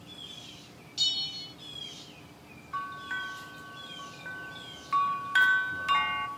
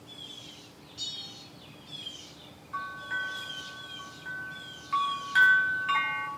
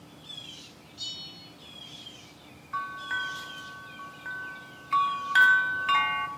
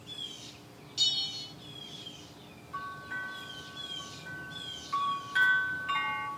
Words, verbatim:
(no speech)